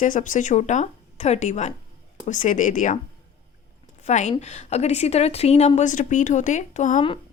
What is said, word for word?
से सबसे छोटा थर्टी वन, उसे दे दिया। फाइन। अगर इसी तरह थ्री नंबर्स रिपीट होते तो हम